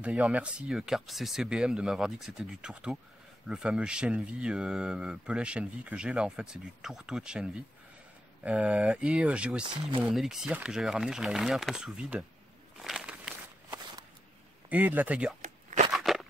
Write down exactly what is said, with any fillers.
D'ailleurs, merci Carp C C B M de m'avoir dit que c'était du tourteau. Le fameux chènevis, euh, pelet chènevis que j'ai là, en fait, c'est du tourteau de chènevis. Euh, et euh, j'ai aussi mon élixir que j'avais ramené, j'en avais mis un peu sous vide. Et de la taiga.